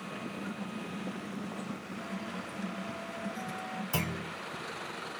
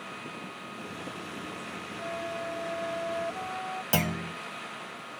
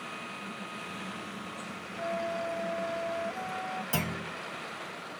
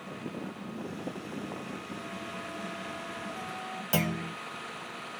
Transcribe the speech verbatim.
(no speech)